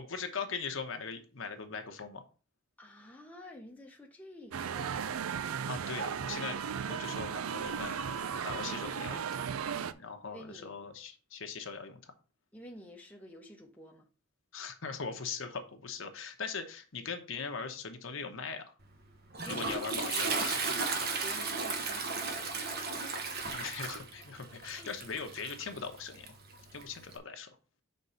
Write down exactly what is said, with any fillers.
我不是刚跟你说买了个买了个麦克风吗？啊，人家在说这个。啊，对呀、啊，现在我就说打游戏时候用它，然后有的时候学学习时候要用它。因为你是个游戏主播吗？我不是了，我不是了。但是你跟别人玩游戏的时候，你总得有麦啊。如果你要玩网游，没有没有没有，要是没有，别人就听不到我声音了，听不清楚倒再说。